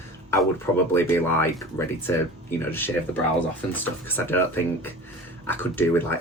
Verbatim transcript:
I would probably be like ready to, you know, just shave the brows off and stuff, because I don't think I could do with like